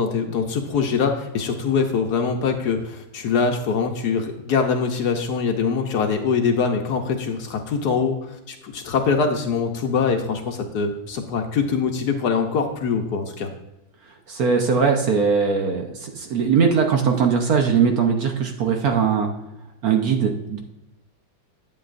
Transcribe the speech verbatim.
dans, tes, dans ce projet-là. Et surtout, ouais, faut vraiment pas que tu lâches, faut vraiment que tu gardes la motivation. Il y a des moments où tu auras des hauts et des bas, mais quand après tu seras tout en haut, tu, tu te rappelleras de ces moments tout bas et franchement, ça te, ça pourra que te motiver pour aller encore plus haut, quoi, en tout cas. C'est c'est vrai, c'est c'est- c'est- limite là quand je t'entends dire ça, j'ai limite envie de dire que je pourrais faire un, un guide